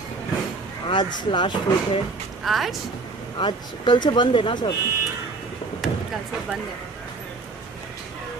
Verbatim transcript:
आज last week है। आज आज कल से बंद है ना सब? कल से बंद है।